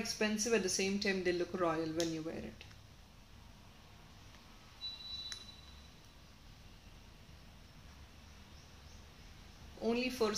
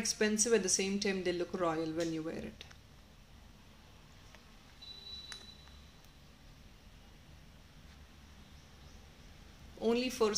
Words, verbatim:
expensive, at the same time they look royal when you wear it. Only for